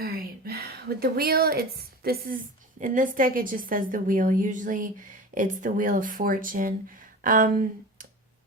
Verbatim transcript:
All right, with the wheel, it's, this is, in this deck it just says the wheel. Usually it's the Wheel of Fortune. Um,